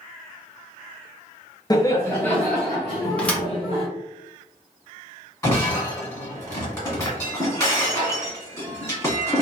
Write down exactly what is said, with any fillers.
(no speech)